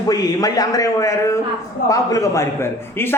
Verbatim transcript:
పోయి మళ్ళీ అందరూ ఏమయ్యారు? పాపులుగా మారిపోయారు. ఈసారి